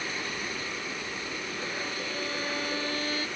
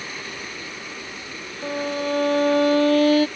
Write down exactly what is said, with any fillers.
(no speech)